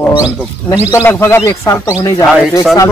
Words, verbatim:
नहीं तो लगभग अब एक साल तो होने जा रहा है। एक साल